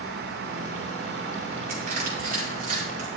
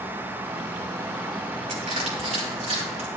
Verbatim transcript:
(no speech)